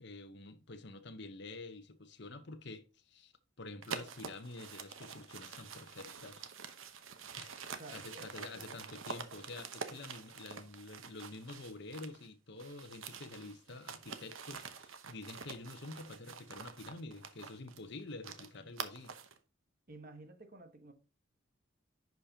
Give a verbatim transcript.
eh, un- pues uno también lee y se cuestiona porque, por ejemplo, las pirámides, esas construcciones tan perfectas, hace, Exacto. hace, hace tanto tiempo, o sea, es que la mi- la- la- los mismos obreros y todo, gente especialista, arquitectos, dicen que ellos no son capaces de replicar una pirámide, que eso es imposible de replicar algo así. Imagínate con la tecnología